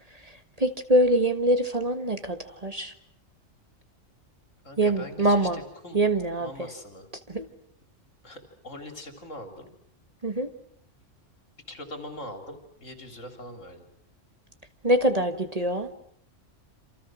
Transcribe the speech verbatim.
Peki böyle yemleri falan ne kadar? Kanka Yem, ben geçen mama. işte kum Yem ne abi? mamasını on litre kum aldım. Hı hı. Bir kilo da mama aldım. yedi yüz lira falan verdim. Ne kadar gidiyor?